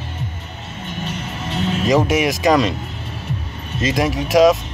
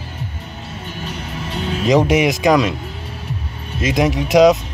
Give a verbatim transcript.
Your day is coming. You think you tough?